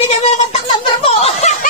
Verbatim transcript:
Bigyan mo yung contact number mo!